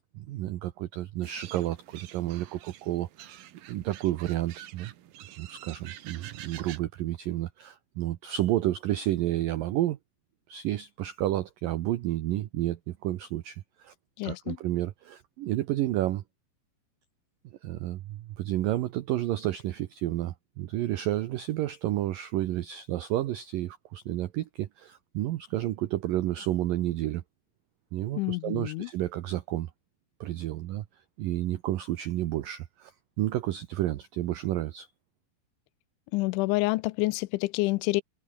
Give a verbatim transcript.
м, какой-то, значит, шоколадку или там, или кока-колу. Такой вариант, да, ну, скажем, м, грубо и примитивно. Но вот в субботу и воскресенье я могу съесть по шоколадке, а в будние дни нет, ни в коем случае. Так, Ясно. например. Или по деньгам. Э, по деньгам это тоже достаточно эффективно. Ты решаешь для себя, что можешь выделить на сладости и вкусные напитки, ну, скажем, какую-то определенную сумму на неделю. И вот установишь для Мгм. себя как закон предел, да, и ни в коем случае не больше. Ну, какой из этих вариантов тебе больше нравится? Ну, два варианта, в принципе, такие интересные.